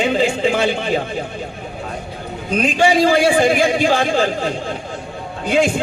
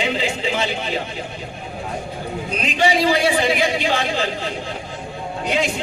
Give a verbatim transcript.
इस्तेमाल किया। निकाह निवाज शरीयत की बात करते हैं। ये